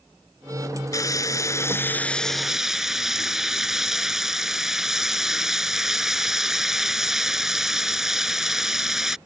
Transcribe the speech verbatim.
(no speech)